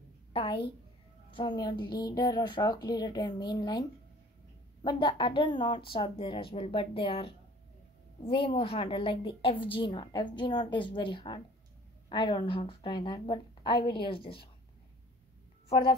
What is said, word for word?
tie from your leader or shock leader to your main line. But the other knots are there as well, but they are way more harder, like the F G knot. F G knot is very hard. I don't know how to tie that, but I will use this one. For the